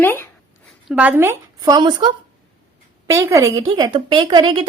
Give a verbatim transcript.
में बाद में फर्म उसको पे करेगी, ठीक है। तो पे करेगी